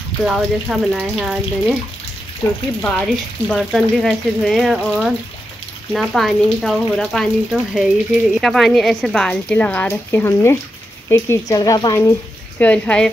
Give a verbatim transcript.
पुलाव जैसा बनाया है आज मैंने, क्योंकि बारिश, बर्तन भी कैसे धोए हैं और ना पानी का हो रहा, पानी तो है ही। फिर इसका पानी ऐसे बाल्टी लगा रखे हमने, ये कीचड़ का पानी प्योरीफाई